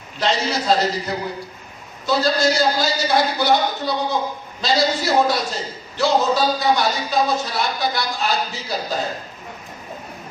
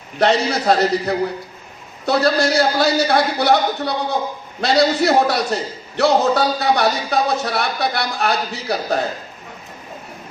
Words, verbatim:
Diary में सारे लिखे हुए। तो जब मैंने अपलाइन ने कहा कि बुलाओ कुछ लोगों को, मैंने उसी होटल से, जो होटल का मालिक था वो शराब का काम आज भी करता है,